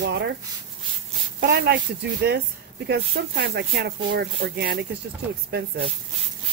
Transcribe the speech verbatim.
water. But I like to do this because sometimes I can't afford organic. It's just too expensive.